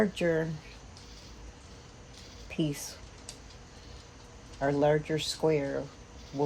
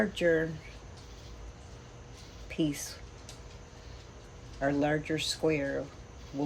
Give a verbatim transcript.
larger piece, our larger square